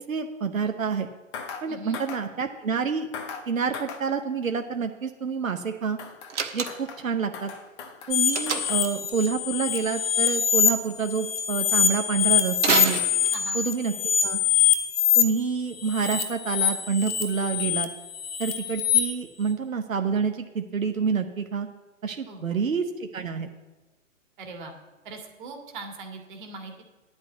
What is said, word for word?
जे पदार्थ आहेत, पण हं, हं. म्हणतात ना, त्या किनारी किनारपट्ट्याला तुम्ही गेलात तर नक्कीच तुम्ही मासे खा, जे खूप छान लागतात. तुम्ही अ, कोल्हापूरला गेलात तर कोल्हापूरचा जो अ, तांबडा-पांढरा रस्सा आहे, हां, तो हां. तुम्ही नक्की खा. तुम्ही महाराष्ट्रात आलात, पंढरपूरला गेलात, तर तिकडची म्हणतात ना, साबुदाण्याची खिचडी तुम्ही नक्की खा. अशी हो, हो. बरीच ठिकाणं आहेत. अरे वाह! खरंच खूप छान सांगितली ही माहिती